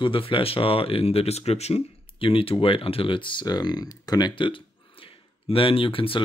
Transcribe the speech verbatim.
to the flasher in the description. You need to wait until it's um, connected. Then you can select